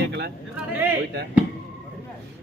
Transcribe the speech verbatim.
கேட்கல போயிட்டேன்.